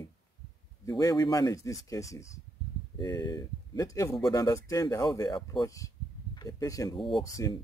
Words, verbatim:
the way we manage these cases, uh, let everybody understand how they approach a patient who walks in